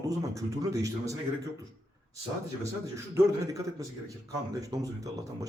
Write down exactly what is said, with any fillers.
O zaman kültürünü değiştirmesine gerek yoktur. Sadece ve sadece şu dördüne dikkat etmesi gerekir. Kan, leş, domuz eti Allah'tan başka